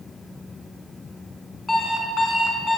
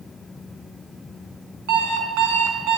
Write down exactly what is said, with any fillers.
(no speech)